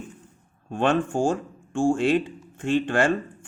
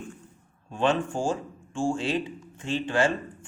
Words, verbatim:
one four to eight three twelve